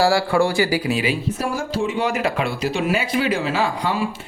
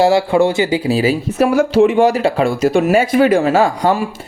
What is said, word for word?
ज़्यादा खड़ोचे दिख नहीं रही, इसका मतलब थोड़ी बहुत ही टक्कर होती है। तो नेक्स्ट वीडियो में ना हम